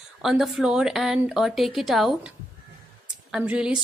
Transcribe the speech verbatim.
on the floor and uh, take it out. I'm really